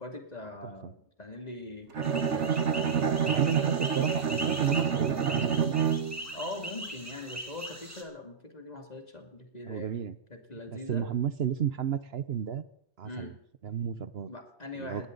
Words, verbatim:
اخواتي بتاع تحفه. بتاع نيلي كريم. اه ممكن يعني، بس هو كفكره لا، الفكره دي ما حصلتش قبل كده هو يعني، جميل، كانت بس لذيذه. الممثل اللي اسمه محمد حاتم ده عسل، امم دمه شربات. انهي اللي هو واحد؟